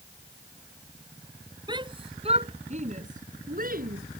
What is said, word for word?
Penis, please.